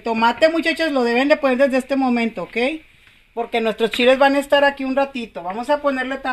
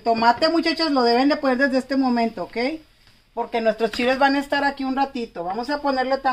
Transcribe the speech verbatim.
Tomate, muchachos, lo deben de poner desde este momento, ¿ok? Porque nuestros chiles van a estar aquí un ratito. Vamos a ponerle también